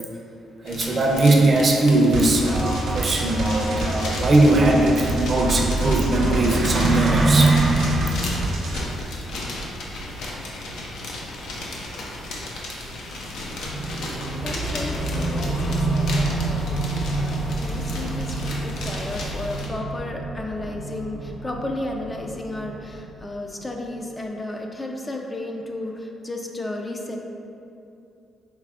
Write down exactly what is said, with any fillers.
Right, so that makes me ask you this uh, question about uh, why do handwritten notes improve memory for some learners? Properly analyzing our uh, studies, and uh, it helps our brain to just uh, reset